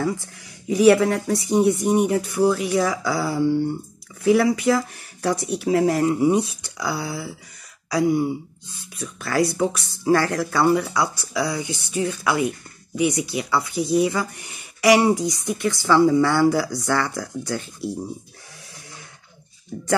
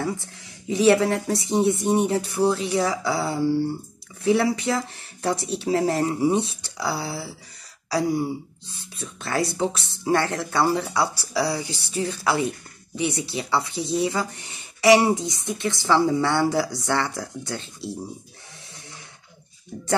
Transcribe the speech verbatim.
Jullie hebben het misschien gezien in het vorige um, filmpje dat ik met mijn nicht uh, een surprisebox naar elkaar had uh, gestuurd. Allee, deze keer afgegeven. En die stickers van de maanden zaten erin.